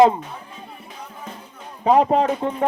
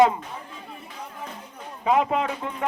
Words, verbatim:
కాపాడుకుందాం.